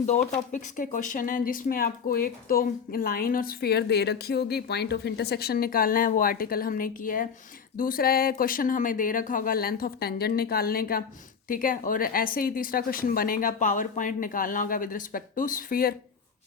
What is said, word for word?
दो टॉपिक्स के क्वेश्चन हैं जिसमें आपको एक तो लाइन और स्फीयर दे रखी होगी, पॉइंट ऑफ इंटरसेक्शन निकालना है, वो आर्टिकल हमने किया है। दूसरा है क्वेश्चन हमें दे रखा होगा लेंथ ऑफ टेंजेंट निकालने का, ठीक है। और ऐसे ही तीसरा क्वेश्चन बनेगा पावर पॉइंट निकालना होगा विद रिस्पेक्ट टू स्फीयर।